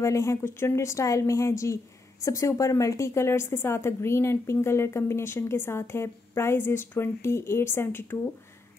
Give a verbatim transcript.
वाले हैं, कुछ चुनरी स्टाइल में है जी। सबसे ऊपर मल्टी कलर्स के साथ है, green and pink colour combination के साथ है। Price is twenty eight seventy two.